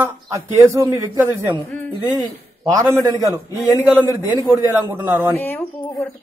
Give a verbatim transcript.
ఆ కేసు మీ వ్యక్తిగత విషయం, ఇది పార్లమెంట్ ఎన్నికలు. ఈ ఎన్నికల్లో మీరు దేనికి ఓటు వేయాలనుకుంటున్నారు అని